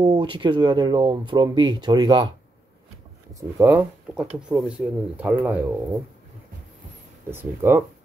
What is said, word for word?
오, 지켜줘야 될 놈 from B 저리 가. 됐습니까? 똑같은 from이 쓰였는데 달라요. 됐습니까?